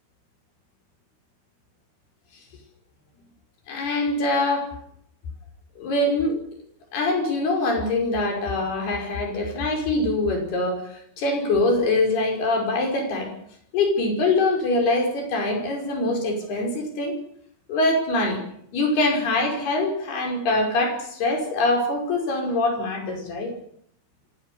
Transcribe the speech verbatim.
And uh, when and you know one thing that uh, I had definitely do with the ten crores is like uh, buy the time. Like people don't realize the time is the most expensive thing with money. You can hide help and uh, cut stress, uh, focus on what matters, right?